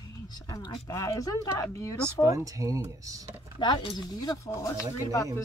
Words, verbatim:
I like that. Isn't that beautiful? Spontaneous. That is beautiful. Let's like read about name. this.